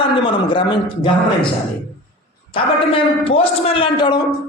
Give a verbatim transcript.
దాన్ని మనం గమనించాలి. కాబట్టి మేము పోస్ట్ మ్యాన్ లాంటి వాళ్ళం.